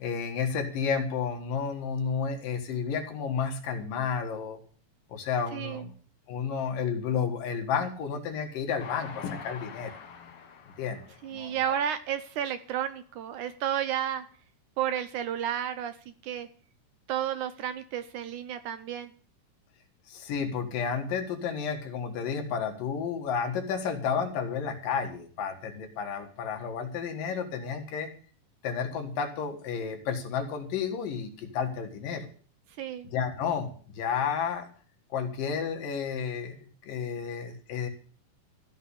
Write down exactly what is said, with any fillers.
en ese tiempo no no no, eh, se vivía como más calmado, o sea, Sí, uno uno el blo el banco, uno tenía que ir al banco a sacar dinero, ¿entiendes? sí, y No, ahora es electrónico, es todo ya por el celular, o así que todos los trámites en línea también. sí, porque antes tú tenías que, como te dije, para tú antes te asaltaban tal vez en la calle, para te para para robarte dinero tenían que tener contacto, eh, personal contigo y quitarte el dinero. Sí, Ya no, ya cualquier, eh, eh, eh